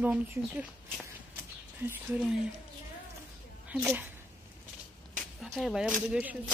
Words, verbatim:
Onu çünkü göz görmeyeyim. Hadi. Bay bay, burada görüşürüz.